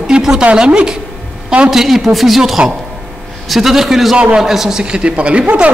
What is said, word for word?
hypothalamique anti-hypophysiotrope. C'est-à-dire que les hormones, elles sont sécrétées par l'hypothalame.